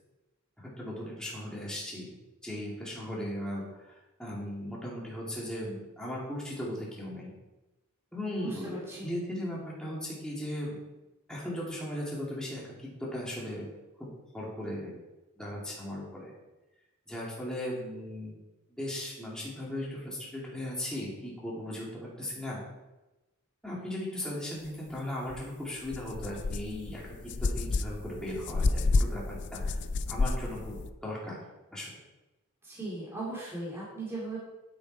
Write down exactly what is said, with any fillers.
আমি একটা নতুন একটা শহরে আসছি। যেই একটা শহরে আ আম মোটামুটি হচ্ছে যে আমার পরিচিত বলতে কেউ নেই। এবং বুঝতে পারছি। ধীরে, ধীরে ব্যাপারটা হচ্ছে কি যে এখন যত সময় যাচ্ছে তত বেশি একাকিত্বটা আসলে খুব ভর করে দাঁড়াচ্ছে আমার উপরে। যার ফলে উম বেশ মানসিকভাবেও একটু ফ্রাস্ট্রেটেড হয়ে আছি। কি করব বুঝে উঠতে পারতেছি না। আপনি যদি একটু সাজেশন দিতেন তাহলে আমার জন্য খুব সুবিধা হতো আরকি। এই একাকিত্ব থেকে কিভাবে করে বের হওয়া যায় পুরো ব্যাপারটা আমার জন্য খুব দরকার আসলে। জি, অবশ্যই। আপনি যেভাবে